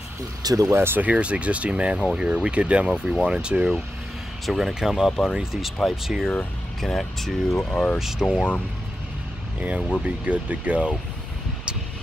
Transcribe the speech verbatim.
to the west. So here's the existing manhole here. We could demo if we wanted to. So we're going to come up underneath these pipes here, connect to our storm, and we'll be good to go.